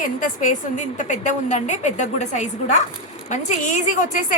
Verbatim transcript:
ఎంత స్పేస్ ఉంది, ఇంత పెద్ద ఉందండి, పెద్ద కూడా సైజ్ కూడా మంచి ఈజీగా వచ్చేసి